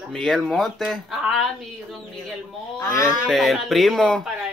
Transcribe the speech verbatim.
Miguel Montes. Ah, mi don Miguel Montes. Este, el primo.